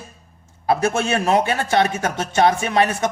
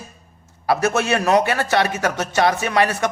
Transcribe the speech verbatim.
अब देखो ये नौ के ना चार की तरफ, तो चार से माइनस का